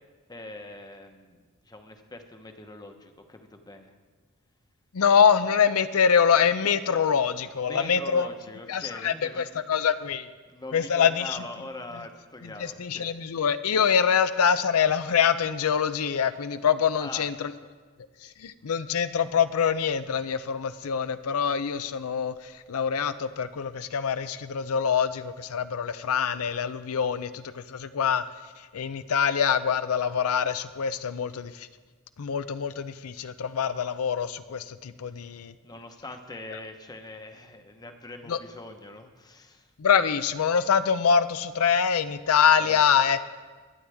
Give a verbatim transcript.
è diciamo, un esperto meteorologico, ho capito bene. No, non è meteorologico, è metrologico. La Meteorologico, meteorologica ok, sarebbe ok, questa cosa qui. non mi Questa è la tornava, disciplina ora è tutto che chiaro, gestisce le sì. misure. Io in realtà sarei laureato in geologia, quindi proprio non Ah, c'entro niente. Non c'entro proprio niente la mia formazione, però io sono laureato per quello che si chiama rischio idrogeologico, che sarebbero le frane, le alluvioni e tutte queste cose qua. E in Italia, guarda, lavorare su questo è molto difficile. Molto molto difficile trovare da lavoro su questo tipo di... nonostante ce ne, ne avremo No, bisogno, no? bravissimo, nonostante un morto su tre in Italia Eh, è